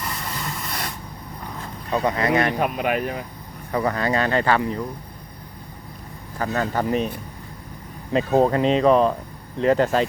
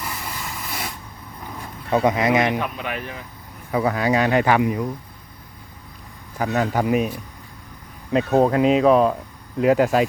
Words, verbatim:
เขาก็หางานทำอะไรใช่ไหมเขาก็หางานให้ทำอยู่ทำนั่นทำนี่แมคโครคันนี้ก็เหลือแต่ใส่